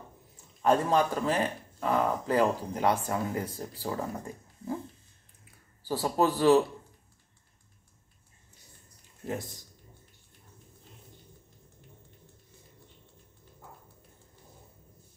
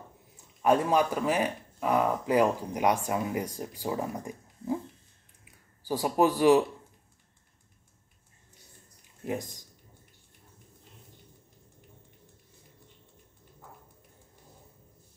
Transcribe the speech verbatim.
అది మాత్రమే ప్లే అవుతుంది లాస్ట్ సెవెన్ డేస్ ఎపిసోడ్ అన్నది. So suppose yes